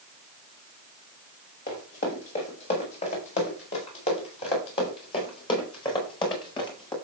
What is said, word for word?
(no speech)